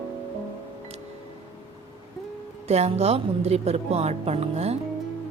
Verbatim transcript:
தேங்காய் முந்திரி பருப்பும் ஆட் பண்ணுங்கள்.